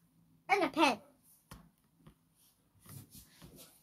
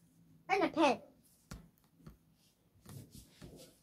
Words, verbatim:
And a pen.